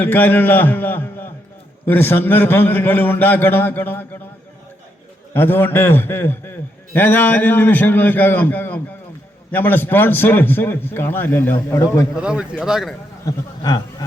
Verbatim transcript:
വെക്കാനുള്ള ഒരു സന്ദർഭം നിങ്ങൾ ഉണ്ടാക്കണം. അതുകൊണ്ട് ഏതാനും നിമിഷങ്ങൾക്കകം നമ്മുടെ സ്പോൺസർ കാണാനില്ലല്ലോ അവിടെ പോയി